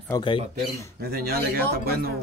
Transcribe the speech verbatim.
okay. paterno. Enseñarle que ya está bueno.